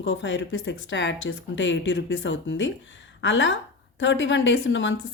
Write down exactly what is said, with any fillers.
ఇంకో five rupees extra add చేసుకుంటే eighty rupees అవుతుంది. అలా థర్టీ వన్ డేస్ ఉన్న మంత్స్